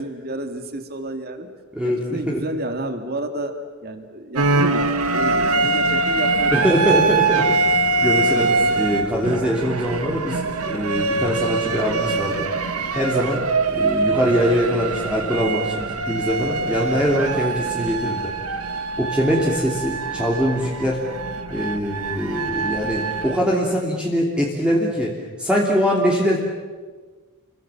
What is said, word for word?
bir ara zil sesi olan yani. Evet. Gerçekten güzel yani abi. Bu arada yani ya mesela biz e, Karadeniz'de yaşadığımız zamanlarda biz e, bir tane sanatçı bir abimiz vardı. Her zaman e, yukarı yaylaya kadar işte alkol almak için gittiğimizde falan yanında her zaman kemençesini getirirdi. O kemençe sesi, çaldığı müzikler e, yani o kadar insanın içini etkilerdi ki sanki o an neşede